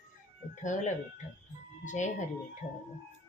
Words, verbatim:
Vitthal Vitthal Jai Hari Vitthal.